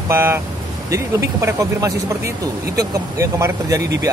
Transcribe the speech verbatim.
apa. Jadi lebih kepada konfirmasi seperti itu. Itu yang, ke yang kemarin terjadi di B